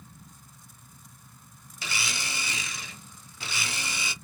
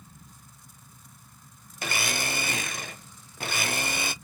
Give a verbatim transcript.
(no speech)